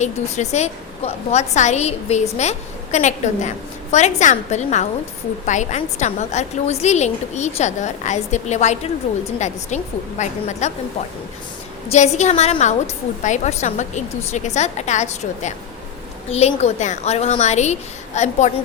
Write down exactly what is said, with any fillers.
एक दूसरे से बहुत सारी वेज में कनेक्ट होते हैं. For example, mouth, food pipe and stomach are closely link to each other as they play vital roles in digesting food. Vital मतलब इम्पॉर्टेंट. जैसे कि हमारा माउथ, फूड पाइप और स्टमक एक दूसरे के साथ अटैच्ड होते हैं, लिंक होते हैं और वो हमारी इम्पॉर्टेंट